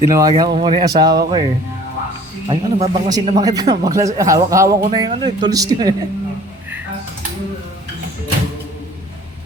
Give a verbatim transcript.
Tinawagan ko muna yung asawa ko eh. Ay, ano, babaklasin naman kita. Baklas, hawak-hawak ko na yung ano, tulis ko eh.